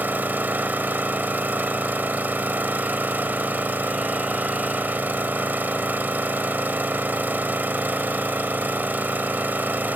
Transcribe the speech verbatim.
(no speech)